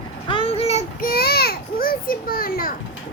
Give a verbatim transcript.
அவங்களுக்கு ஊசி போடணும்.